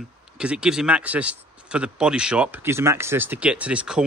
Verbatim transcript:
because it gives him access for the body shop, gives him access to get to this corner